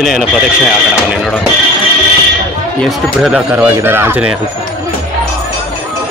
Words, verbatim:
ಆಂಜನೇಯನ ಪ್ರದಕ್ಷಿಣೆ ಹಾಕೋಣ ಬನ್ನಿ ನೋಡೋಣ ಎಷ್ಟು ಬೃಹದಾಕಾರವಾಗಿದ್ದಾರೆ ಆಂಜನೇಯ ಅಂತ.